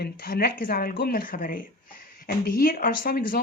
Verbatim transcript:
هنركز على الجملة الخبرية. and here are some examples